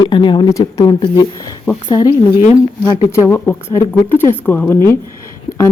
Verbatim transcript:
అని అవని చెప్తూ ఉంటుంది. ఒకసారి నువ్వేం మాట ఇచ్చావో ఒకసారి గుర్తు చేసుకో అవని.